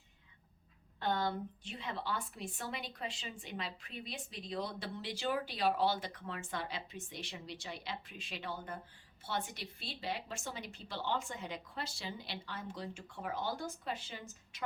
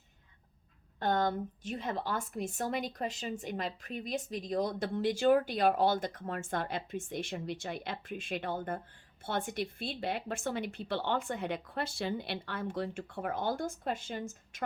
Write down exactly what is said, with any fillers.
Um, you have asked me so many questions in my previous video. The majority or all the comments are appreciation, which I appreciate all the positive feedback, but so many people also had a question, and I'm going to cover all those questions. Try